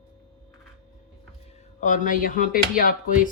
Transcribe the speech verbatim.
और मैं यहाँ पे भी आपको इस